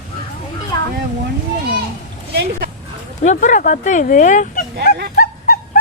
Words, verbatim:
எப்படா கத்து இது?